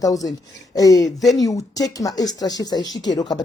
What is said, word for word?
thousand. Uh, then you take my extra shifts aishike